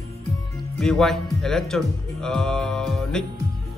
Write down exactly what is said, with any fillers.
B-Way Electronic